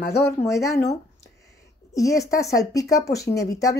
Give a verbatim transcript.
Amador Moedano, y esta salpica pues inevitablemente